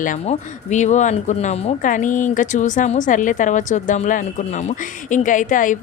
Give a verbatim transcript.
వెళ్ళాము. వివో అనుకున్నాము, కానీ ఇంకా చూసాము, సర్లే తర్వాత చూద్దాంలే అనుకున్నాము. ఇంకా అయితే